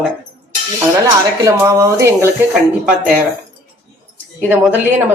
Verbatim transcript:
அதனால அரை கிலோ மாவாவது எங்களுக்கு கண்டிப்பா தேவை. இதை முதல்லயே நம்ம